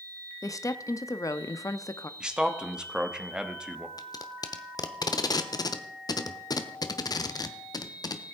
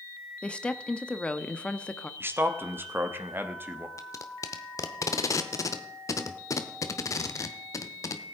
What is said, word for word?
They stepped into the road in front of the car. He stopped in this crouching attitude.